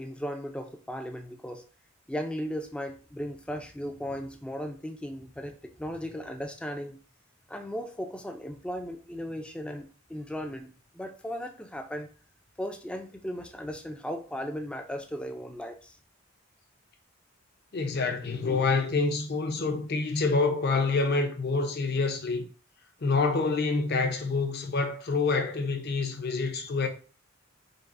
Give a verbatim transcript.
environment of the parliament because young leaders might bring fresh viewpoints, modern thinking, better technological understanding, and more focus on employment, innovation, and environment. But for that to happen, first young people must understand how parliament matters to their own lives. Exactly, bro. I think schools should teach about parliament more seriously, not only in textbooks but through activities, visits to